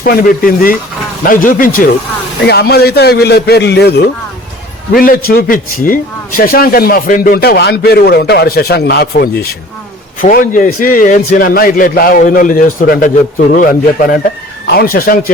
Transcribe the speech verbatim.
పని పెట్టింది నాకు చూపించారు. ఇంకా అమ్మదైతే వీళ్ళ పేర్లు లేదు. వీళ్ళే చూపించి శశాంక్ అని మా ఫ్రెండ్ ఉంటే వాని పేరు కూడా ఉంటే వాడు శశాంక్ నాకు ఫోన్ చేసిండు. ఫోన్ చేసి ఏం సీన్ అన్నా ఇట్లా ఇట్లా పోయిన వాళ్ళు చేస్తురంట చెప్తురు అని చెప్పానంటే అవును శశాంక్